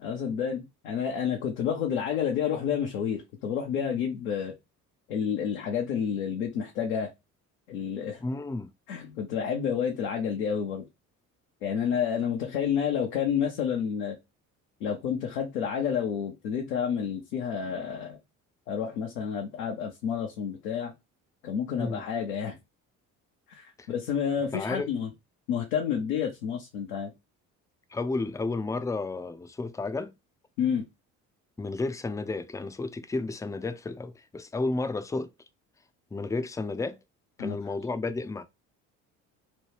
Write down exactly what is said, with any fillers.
انا صدقني، انا انا كنت باخد العجله دي اروح بيها مشاوير، كنت بروح بيها اجيب آه، ال- الحاجات اللي البيت محتاجها. ال... امم. كنت بحب هوايه العجل دي قوي برضه. يعني انا انا متخيل ان أنا لو كان مثلا، لو كنت خدت العجله وابتديت اعمل فيها، اروح مثلا ابقى أبقى في ماراثون بتاع، كان ممكن ابقى امم. حاجه يعني. بس ما انت فيش حد عارف، مه- مهتم بديت في مصر، انت عارف. اول اول مره سوقت عجل امم. من غير سندات، لان سوقت كتير بسندات في الاول، بس اول مره سوقت من غير سندات كان الموضوع بادئ مع